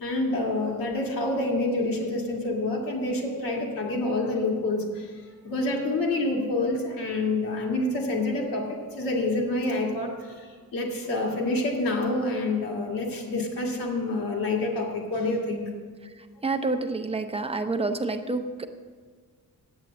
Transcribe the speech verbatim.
and uh, that is how the Indian judicial system should work, and they should try to plug in all the loopholes, because there are too many loopholes. And I mean, it's a sensitive topic, which is the reason why I thought let's uh, finish it now, and uh, let's discuss some uh, lighter topic. What do you think? Yeah, totally. Like, uh, I would also like to